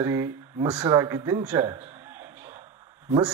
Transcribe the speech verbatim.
Mısır'a gidince Mısır